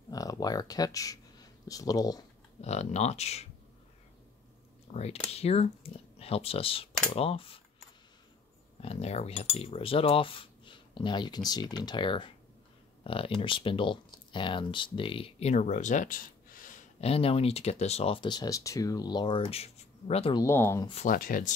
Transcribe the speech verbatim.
uh, wire catch. There's a little uh, notch right here that helps us pull it off. And there we have the rosette off. And now you can see the entire uh, inner spindle and the inner rosette. And now we need to get this off. This has two large, rather long flathead